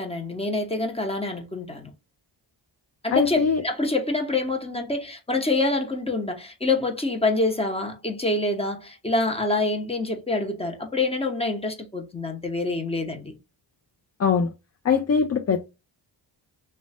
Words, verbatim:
అనండి. నేనైతే గనుక అలానే అనుకుంటాను. అంటే అయితే చెప్ అప్పుడు చెప్పినప్పుడు ఏమవుతుందంటే, మనం చేయాలనుకుంటూ ఉంటాం. ఈలోపొచ్చి ఈ పని చేశావా? ఇది చేయలేదా? ఇలా, అలా ఏంటి అని చెప్పి అడుగుతారు. అప్పుడేంటంటే ఉన్న ఇంట్రెస్ట్ పోతుంది అంతే వేరే ఏం లేదండి. అవును. అయితే ఇప్పుడు పెద్